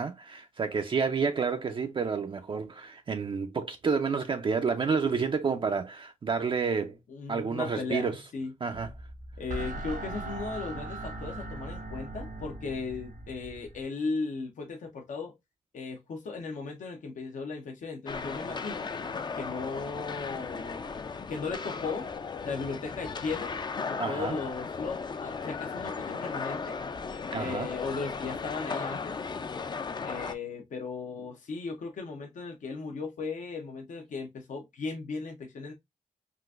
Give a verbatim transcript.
O sea, que sí había, claro que sí, pero a lo mejor en un poquito de menos cantidad, la menos lo suficiente como para darle Un- algunos una pelea, respiros. sí. Ajá. Eh, creo que ese es uno de los grandes factores a tomar en cuenta porque eh, él fue transportado eh, justo en el momento en el que empezó la infección. Entonces yo me imagino que no, que no le tocó la biblioteca llena de todos Ajá. los slots. O sea que es una cosa permanente Ajá. eh, o de los que ya estaban ahí antes. Eh, pero sí, yo creo que el momento en el que él murió fue el momento en el que empezó bien, bien la infección